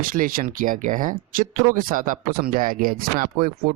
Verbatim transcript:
विश्लेषण किया गया है, चित्रों के साथ आपको समझाया गया है, जिसमें आपको एक फोटो